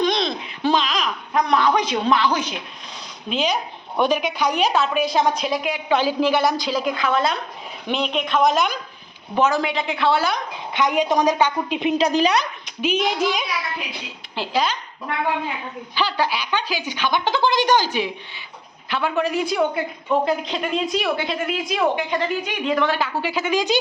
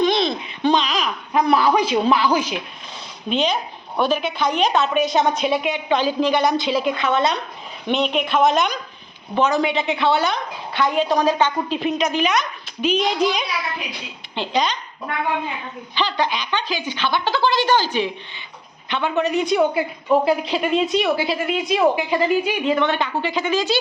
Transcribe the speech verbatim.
হুম মা হ্যাঁ মা হয়েছে মা হয়েছে দিয়ে ওদেরকে খাইয়ে তারপরে এসে আমার ছেলেকে টয়লেট নিয়ে গেলাম, ছেলেকে খাওয়ালাম, মেয়েকে খাওয়ালাম, বড় মেয়েটাকে খাওয়ালাম, খাইয়ে তোমাদের কাকুর টিফিনটা দিলাম, দিয়ে দিয়ে হ্যাঁ হ্যাঁ তা একা খেয়েছিস, খাবারটা তো করে দিতে হয়েছে, খাবার করে দিয়েছি, ওকে ওকে খেতে দিয়েছি, ওকে খেতে দিয়েছি, ওকে খেতে দিয়েছি, দিয়ে তোমাদের কাকুকে খেতে দিয়েছি।